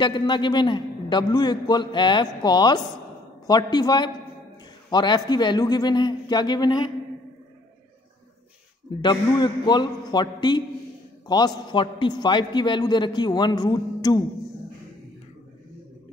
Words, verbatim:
Theta कितना given है, W equal F cos forty five, और एफ की वैल्यू गिवन है, क्या गिवन है, W equal forty cos forty five की वैल्यू दे रखी वन रूट टू।